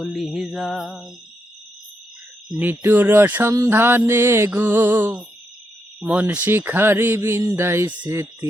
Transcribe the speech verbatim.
নিটুর সন্ধানে গো মন শিখারি বিন্দাইছে।